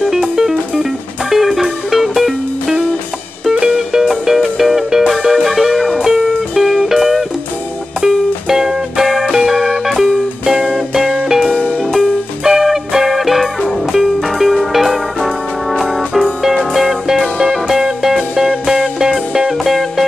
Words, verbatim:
(no speech)